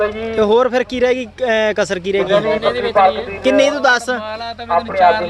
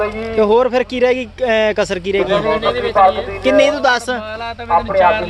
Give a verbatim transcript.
ਤੇ ਹੋਰ ਫਿਰ ਕੀ ਰਹਿ ਗਈ ਕਸਰ ਕੀ ਰਹਿ ਗਈ ਕਿੰਨੀ ਤੂੰ ਦੱਸ?